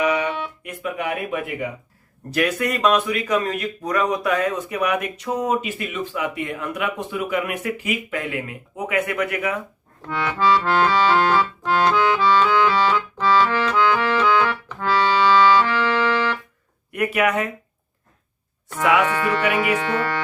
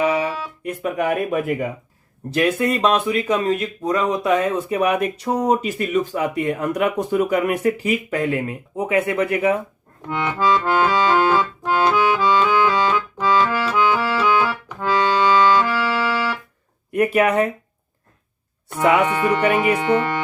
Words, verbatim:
इस प्रकार ये बजेगा। जैसे ही बांसुरी का म्यूजिक पूरा होता है उसके बाद एक छोटी सी लूप्स आती है अंतरा को शुरू करने से ठीक पहले में। वो कैसे बजेगा? ये क्या है? सा से शुरू करेंगे इसको,